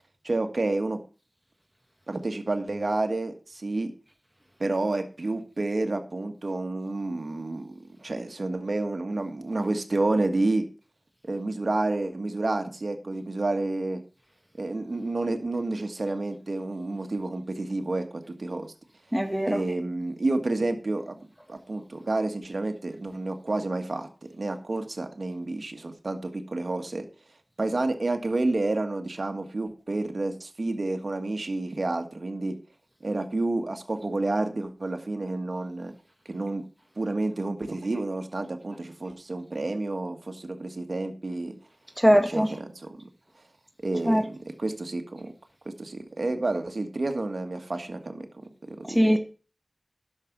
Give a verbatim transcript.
Cioè, ok, uno partecipa alle gare, sì, però è più per appunto un, cioè, secondo me un- una, una questione di eh, misurare, misurarsi, ecco, di misurare eh, non, è- non necessariamente un motivo competitivo, ecco, a tutti i costi. È vero. Ehm, io, per esempio, a- appunto, gare sinceramente non ne ho quasi mai fatte, né a corsa né in bici, soltanto piccole cose paesane e anche quelle erano, diciamo, più per sfide con amici che altro, quindi era più a scopo goliardico alla fine che non, che non puramente competitivo, nonostante appunto ci fosse un premio, fossero presi i tempi, Certo, eccetera, insomma. E, certo. e questo sì, comunque, questo sì. E guarda, sì, il triathlon mi affascina anche a me, comunque, devo dire. Sì,